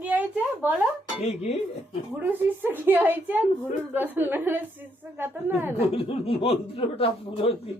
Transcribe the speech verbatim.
কি হয়েছে বলো? কি গুরু শিষ্য কি হয়েছে? গুরুর কথা না শিষ্য কথা না মন্ত্রটা পুরো ঠিক